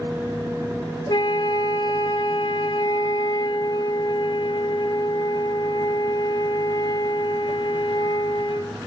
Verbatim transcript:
(no speech)